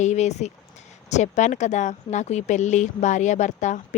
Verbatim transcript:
వేసి. చెప్పాను కదా నాకు ఈ పెళ్ళి, భార్యాభర్త,